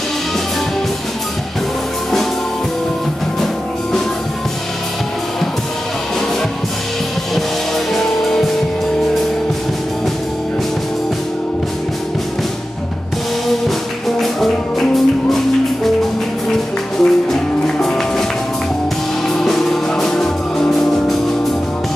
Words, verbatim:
(no speech)